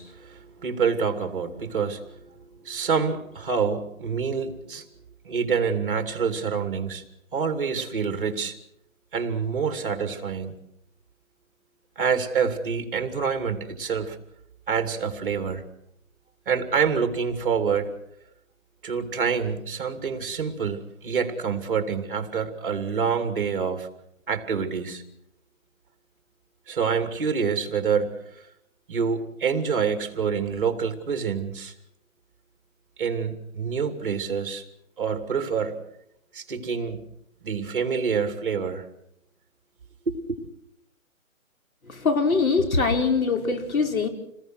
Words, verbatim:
people talk about, because somehow meals eaten in natural surroundings always feel rich and more satisfying, as if the environment itself adds a flavor. And I'm looking forward to trying something simple yet comforting after a long day of activities. So I'm curious whether you enjoy exploring local cuisines in new places or prefer sticking the familiar flavor. For me, trying local cuisine